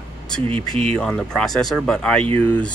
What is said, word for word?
T D P on the processor, but I use